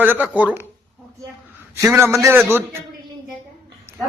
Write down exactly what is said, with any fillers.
જતા કોરું શિવના મંદિરે દૂધ